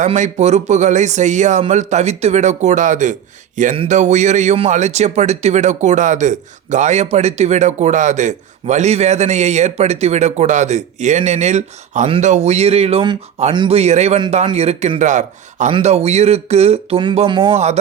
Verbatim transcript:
கடமை பொறுப்புகளை செய்யாமல் தவித்துவிடக்கூடாது. எந்த உயிரையும் அலட்சியப்படுத்திவிடக்கூடாது, காயப்படுத்திவிடக்கூடாது, வலி வேதனையை ஏற்படுத்திவிடக்கூடாது. ஏனெனில் அந்த உயிரிலும் அன்பு இறைவன்தான் இருக்கின்றார். அந்த உயிருக்கு துன்பமோ அத